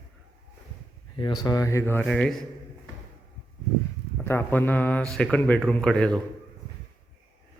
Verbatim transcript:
हे असं हे घर आहे गाईस. आता आपण सेकंड बेडरूमकडे जाऊ.